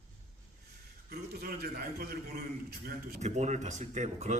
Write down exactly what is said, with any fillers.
그리고 또 저는 이제 나인퍼즈를 보는 중요한 또 대본을 봤을 때 뭐 그런